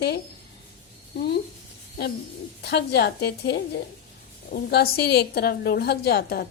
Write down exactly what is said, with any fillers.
सकते थक जाते थे, उनका सिर एक तरफ लुढ़क जाता था।